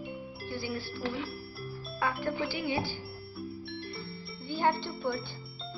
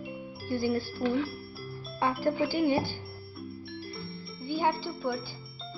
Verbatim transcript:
using a spoon. After putting it, we have to put